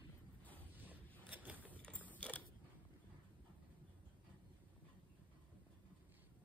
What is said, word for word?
(no speech)